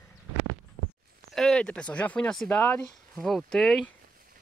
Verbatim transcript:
Eita, pessoal, já fui na cidade, voltei.